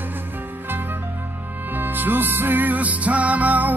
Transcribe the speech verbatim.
She'll say this time I